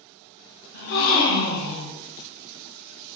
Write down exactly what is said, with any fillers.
(no speech)